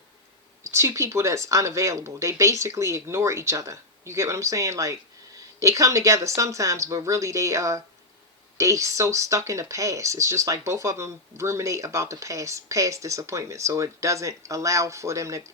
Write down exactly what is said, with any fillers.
two people that's unavailable. They basically ignore each other. You get what I'm saying? Like, they come together sometimes, but really they uh they so stuck in the past. It's just like both of them ruminate about the past past disappointment, so it doesn't allow for them to